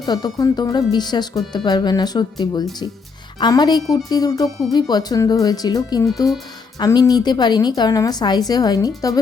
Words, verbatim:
ততক্ষণ তোমরা বিশ্বাস করতে পারবে না, সত্যি বলছি। আমার এই কুর্তি দুটো খুবই পছন্দ হয়েছিল, কিন্তু আমি নিতে পারিনি কারণ আমার সাইজে হয়নি। তবে